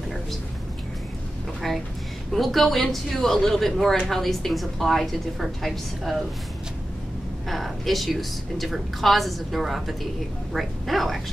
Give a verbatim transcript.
Okay, and we'll go into a little bit more on how these things apply to different types of uh, issues and different causes of neuropathy right now, actually.